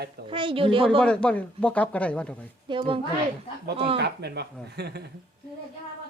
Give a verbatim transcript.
ให้อยู่เดี๋ยวบ่บ่บ่กลับก็ได้ว่าต่อไปเดี๋ยวเบิ่งให้บ่ต้องกลับแม่นบ่